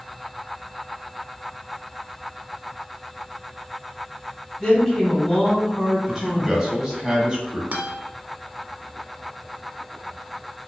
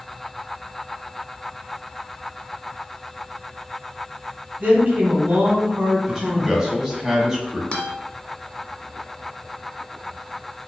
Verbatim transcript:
Then came a long, hard The two vessels had as crew